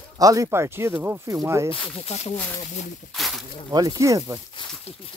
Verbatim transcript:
Ali partida, vou filmar aí. Eu vou catar uma bonita aqui. Olha aqui, rapaz.